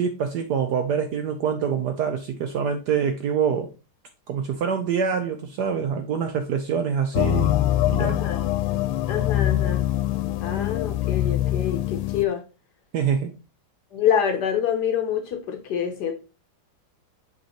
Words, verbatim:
chispa, así como para volver a escribir un cuento como tal, así que solamente escribo como si fuera un diario, tú sabes, algunas reflexiones así y ya. Ajá, ajá, ajá. Ah, ok, ok, qué chiva. La verdad lo admiro mucho porque siento